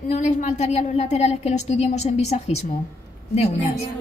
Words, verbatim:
¿No les maltaría a los laterales que lo estudiemos en visajismo de uñas?